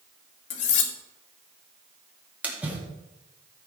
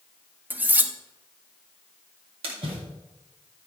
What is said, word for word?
(no speech)